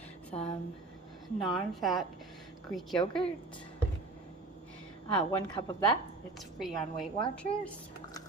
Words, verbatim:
some non-fat Greek yogurt, uh, one cup of that. It's free on Weight Watchers.